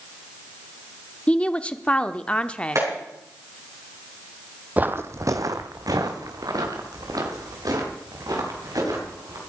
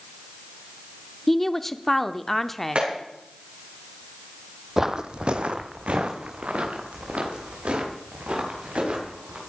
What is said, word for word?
He knew what should follow the entree.